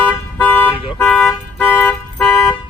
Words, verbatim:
There you go.